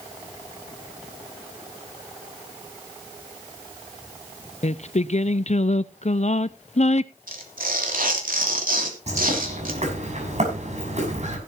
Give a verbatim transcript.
It's beginning to look a lot like